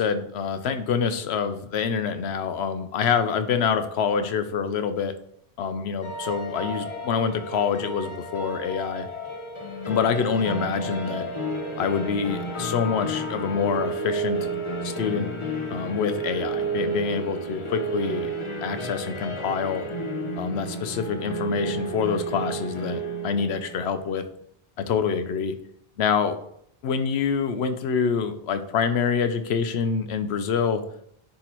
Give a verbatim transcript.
said, uh, thank goodness of the internet now. Um, I have I've been out of college here for a little bit. Um, you know, so I used when I went to college, it was before A I, but I could only imagine that I would be so much of a more efficient student um, with A I, be, being able to quickly access and compile um, that specific information for those classes that I need extra help with. I totally agree. Now, when you went through like primary education in Brazil,